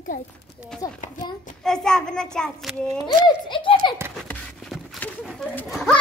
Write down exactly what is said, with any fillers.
Kijk. Zo, ja. We staan naar Tjaatje weer. Ruud, ik heb het!